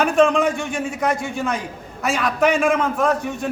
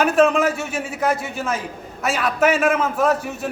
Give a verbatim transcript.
आणि तळमळा शिवसेनेची काय शिवसेना आहे आणि आत्ता येणाऱ्या माणसाला शिवसेने